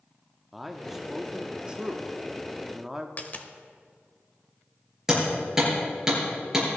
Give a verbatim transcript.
I have spoken the truth, and I